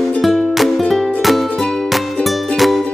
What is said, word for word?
(no speech)